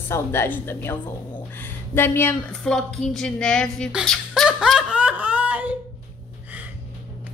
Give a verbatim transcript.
Saudade da minha avó, da minha floquinha de neve.